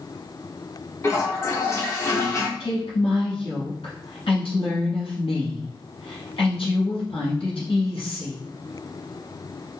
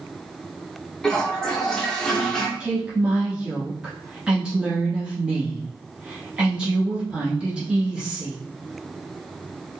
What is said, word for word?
Take my yoke and learn of me, and you will find it easy.